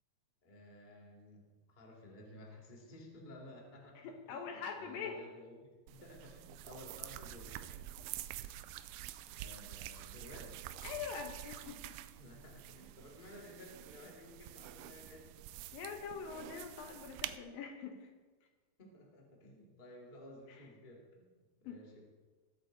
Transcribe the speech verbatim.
آم، حرف الألف ما تحسسنيش إن أنا اول حرف ب. بعيد أوي. أول حرف ب. آه، شغال. ايوه. طب اشمعنى الأساس دلوقتي ممكن تحط. يا مسوي هو دايما صاحب بروتين. طيب خلاص مش مشكلة. ماشي.